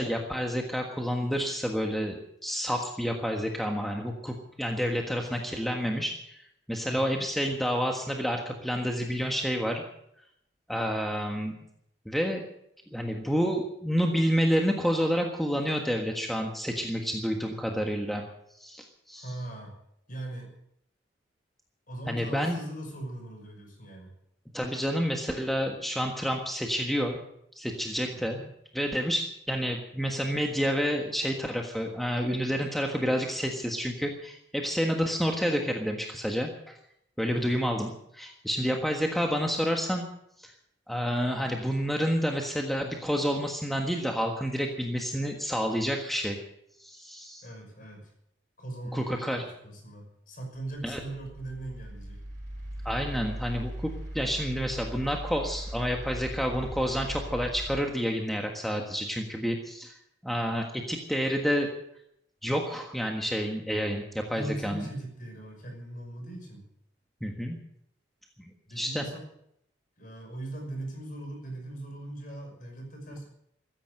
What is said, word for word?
yapay zeka kullanılırsa böyle saf bir yapay zeka ama hani hukuk yani devlet tarafından kirlenmemiş. Mesela o Epstein davasında bile arka planda zibilyon şey var. Eee, ve yani bunu bilmelerini koz olarak kullanıyor devlet şu an seçilmek için duyduğum kadarıyla. Ha, yani o zaman Hani ben tarafsızlığı da sorgulanabilir diyorsun yani. tabii canım mesela şu an Trump seçiliyor, seçilecek de ve demiş yani mesela medya ve şey tarafı, e, ünlülerin tarafı birazcık sessiz çünkü Epstein adasını ortaya dökerim demiş kısaca. Böyle bir duyum aldım. E Şimdi yapay zeka bana sorarsan e, hani bunların da mesela bir koz olmasından değil de halkın direkt bilmesini sağlayacak bir şey. Evet, evet. Koz olmakla Hukuka kar. kalmayacak aslında. Saklanacak bir şeylerin örtmelerini engelleyecek. Aynen hani hukuk ya şimdi mesela bunlar koz ama yapay zeka bunu kozdan çok kolay çıkarırdı yayınlayarak sadece çünkü bir aa, etik değeri de yok yani şeyin A I'ın yapay Bilimsel zekanın. etik değeri var kendinin olmadığı için. Hı hı. Dediğin İşte. insan e, o yüzden denetimi zor olur. Denetimi zor olunca devlet de ters